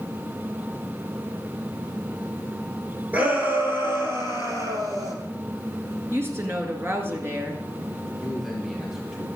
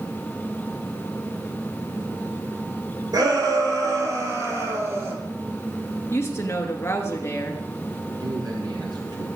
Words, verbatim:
Used to know the browser there.